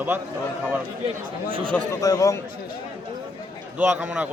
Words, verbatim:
ধন্যবাদ এবং খাবার সুস্বাস্থ্যতা এবং দোয়া কামনা